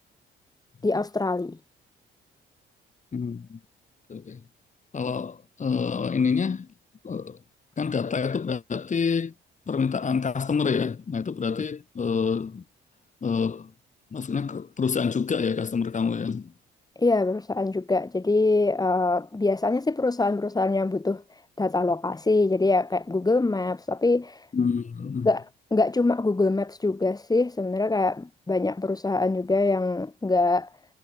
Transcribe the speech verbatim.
di Australia. Hmm. Oke. Kalau uh, ininya uh, kan data itu berarti permintaan customer ya. Nah itu berarti uh, uh, maksudnya perusahaan juga ya customer kamu ya. Iya, perusahaan juga. Jadi uh, biasanya sih perusahaan-perusahaan yang butuh data lokasi. Jadi ya kayak Google Maps, tapi hmm. nggak nggak cuma Google Maps juga sih. Sebenarnya kayak banyak perusahaan juga yang nggak